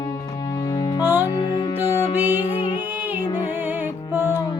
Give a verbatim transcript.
অন্তবিহীন এক পথ